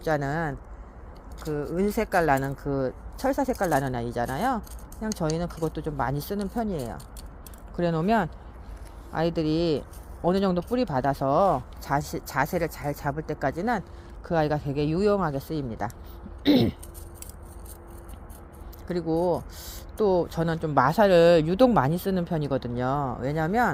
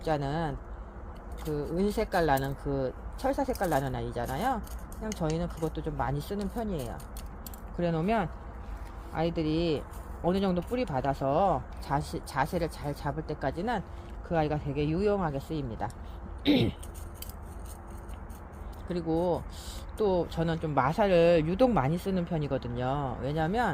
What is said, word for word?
자는 그 은 색깔 나는 그 철사 색깔 나는 아이잖아요. 그냥 저희는 그것도 좀 많이 쓰는 편이에요. 그래 놓으면 아이들이 어느 정도 뿌리 받아서 자세, 자세를 잘 잡을 때까지는 그 아이가 되게 유용하게 쓰입니다. 그리고 또 저는 좀 마사를 유독 많이 쓰는 편이거든요. 왜냐면